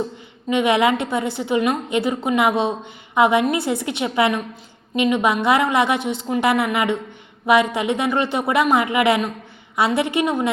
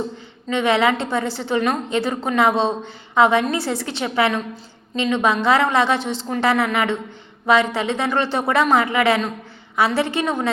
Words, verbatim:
నువ్వెలాంటి పరిస్థితులను ఎదుర్కొన్నావో అవన్నీ శశికి చెప్పాను. నిన్ను బంగారంలాగా చూసుకుంటానన్నాడు. వారి తల్లిదండ్రులతో కూడా మాట్లాడాను. అందరికీ నువ్వు